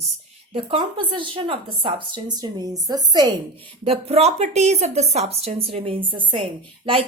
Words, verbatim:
The composition of the substance remains the same. The properties of the substance remains the same. Like